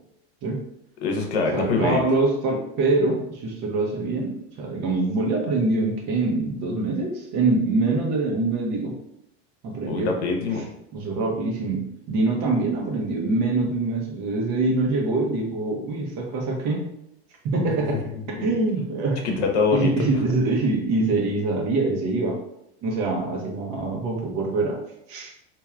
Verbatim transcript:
Sí. Eso es clave, Pablo, completamente. Pablo está, pero si usted lo hace bien, o sea, digamos, Mole aprendió en qué, en dos meses, en menos de un mes, digo, Uy, aprendió. rapidísimo. Eso es rapidísimo. Dino también aprendió en menos de un mes. Ese Dino llegó y dijo, uy, ¿esta casa qué? Chiquita, todo Y, bonito. y, y se, y salía y se iba. O sea, hacía popó por fuera.